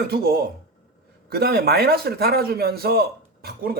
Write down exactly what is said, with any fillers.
두고 그 다음에 마이너스를 달아주면서 바꾸는 거.